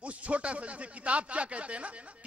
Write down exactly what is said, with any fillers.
उस छोटा सा जिसे किताबचा कहते हैं ना,